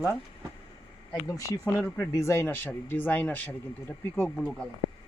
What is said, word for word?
একদম শিফনের উপরে ডিজাইনার শাড়ি, ডিজাইনার শাড়ি কিন্তু এটা পিকক ব্লু কালার।